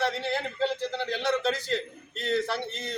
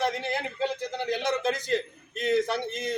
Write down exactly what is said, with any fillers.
ದಿನ ಏನು ವಿಕಲಚೇತನರು ಎಲ್ಲರೂ ಕರೆಸಿ ಈ ಸಂಘ ಈ